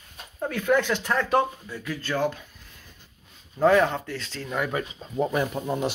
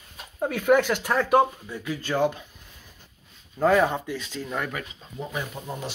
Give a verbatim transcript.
That wee flex is tacked up, but good job. Now I have to see now about what way I'm putting on this